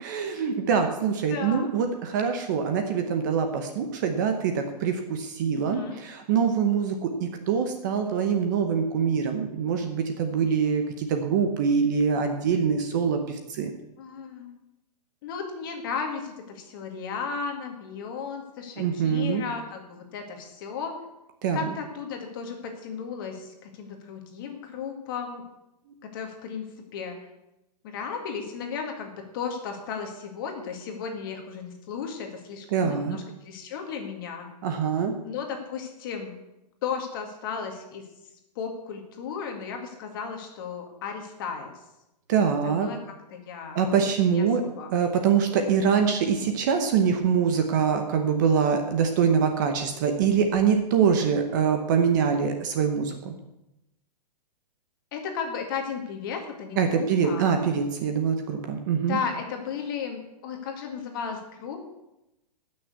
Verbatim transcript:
Так, слушай, ну Да. вот хорошо, она тебе там дала послушать, да, ты так привкусила Мгм. новую музыку. И кто стал твоим новым кумиром? Может быть, это были какие-то группы или отдельные соло-певцы? М. Ну, вот мне нравится вот это всё: Рианна, Бейонсе, Мгм. Шакира, как бы вот это всё. Как-то Так. оттуда это тоже потянулось к каким-то другим группам, которые, в принципе, нравились. И, наверно, как бы то, что осталось сегодня, то есть сегодня я их уже не слушаю, это слишком, ну, Так. немножко чересчур для меня. Ага. Но, допустим, то, что осталось из поп-культуры, ну, я бы сказала, что Harry Styles. Так. Остальное как-то я А не почему? особо. Э, потому что и раньше, и сейчас у них музыка как бы была достойного качества, или они тоже, э, поменяли свою музыку? Это как бы это один певец, это не А, это певе группа. а, певец. Я думала, это группа. Мгм. Да, это были ой, как же называлась групп